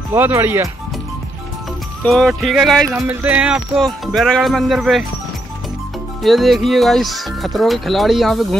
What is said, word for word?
बहुत बढ़िया। तो ठीक है गाइस, हम मिलते हैं आपको बैरागढ़ मंदिर पे। ये देखिए गाइस, खतरों के खिलाड़ी यहाँ पे घूम